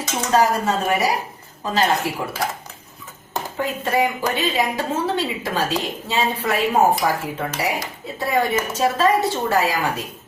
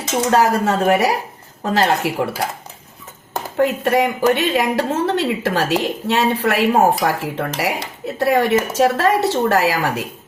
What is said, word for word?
ചൂടാകുന്നത് വരെ ഒന്ന് ഇളക്കി കൊടുക്കാം. അപ്പൊ ഇത്രയും ഒരു രണ്ട് മൂന്ന് മിനിറ്റ് മതി. ഞാൻ ഫ്ലെയിം ഓഫ് ആക്കിയിട്ടുണ്ട്. ഇത്രയും ഒരു ചെറുതായിട്ട് ചൂടായാൽ മതി.